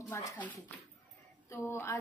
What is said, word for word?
মাঝখান থেকে। তো আজ